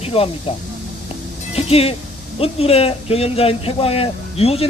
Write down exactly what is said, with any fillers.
필요합니다. 특히 은둔의 경영자인 태광의 유호진